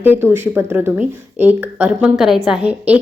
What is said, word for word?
ते तुळशीपत्र तुम्ही एक अर्पण करायचं आहे. एक